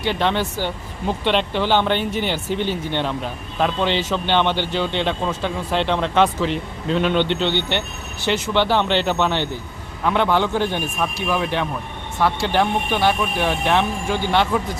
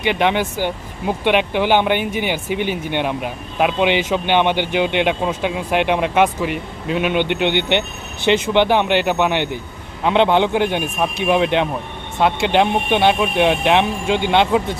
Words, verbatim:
কে damage মুক্ত রাখতে হলে আমরা ইঞ্জিনিয়ার, সিভিল ইঞ্জিনিয়ার আমরা, তারপরে এইসব নিয়ে আমাদের যেহেতু এটা কনস্ট্রাকশন সাইটে আমরা কাজ করি বিভিন্ন নদী টদীতে, সেই সুবাদে আমরা এটা বানাই দিই। আমরা ভালো করে জানি ছাদ কীভাবে ড্যাম হয়। ছাদকে ড্যাম মুক্ত না করতে, ড্যাম যদি না করতে